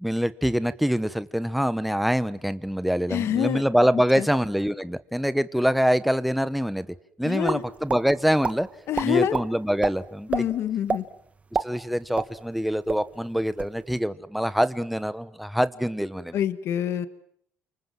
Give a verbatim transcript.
मी म्हणलं, "ठीक आहे, नक्की घेऊन द्याल." त्याने "हां," म्हणे, "आहे," म्हणे, "कॅन्टीनमध्ये आलेला." म्हणलं, "म्हणलं मला बघायचं आहे," म्हणलं, "येऊन एकदा." "नाही, नाही, काही तुला काही ऐकायला देणार नाही," म्हणे ते. "नाही, नाही, मला फक्त बघायचं आहे," म्हणलं, "मी येतो," म्हणलं, "बघायला." तर ते हं, हं, हं, हं. दुसऱ्या दिवशी त्यांच्या ऑफिसमध्ये गेलो, तो वॉकमन बघितला. म्हणलं, "ठीक आहे," म्हटलं, "मला हाच घेऊन देणार ना?" म्हणलं, "हाच घेऊन देईल," म्हणे ते. आई गं!